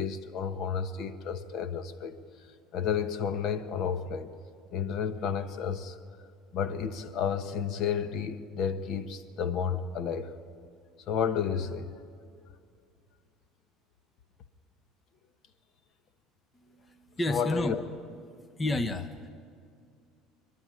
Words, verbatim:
based on honesty, trust, and respect. Whether it's online or offline, the internet connects us, but it's our sincerity that keeps the bond alive. So, what do you say? So, Yes, you what are your know, yeah, yeah.